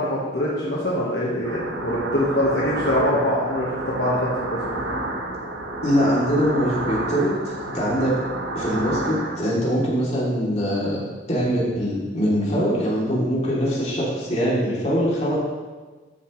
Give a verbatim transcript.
ما فضلتش مثلا ولا ايه ايه وقلت له خلاص اجيب شراب وعمرو يخطب بعد خمسة. لا عندنا لما بيترد انت عندك في الباسكت انت ممكن مثلا آه، تعمل من فاول، يعني ممكن نفس الشخص يعمل الفاول خمس